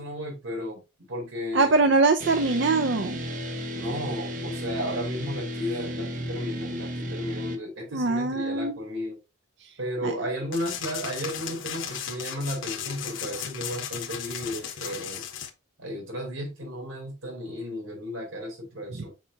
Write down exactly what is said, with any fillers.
no voy, pero Ah, porque pero no la has terminado. no, o sea, ahora mismo la estoy, la estoy terminando, la estoy terminando. Este semestre ya la Ah, culmino. ah, Pero hay algunas, cla- hay algunos temas que sí me llaman la atención porque a veces veo bastante libres, pero hay otras días que no me gusta ni, ni verle la cara a ese profesor.